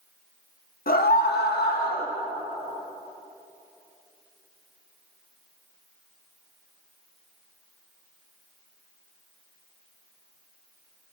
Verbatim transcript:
(no speech)